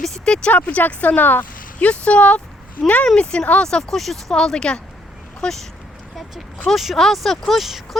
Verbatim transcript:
Bisiklet çarpacak sana. Yusuf iner misin? Asaf koş, Yusuf'u al da gel. Koş. Koş Asaf koş. Koş.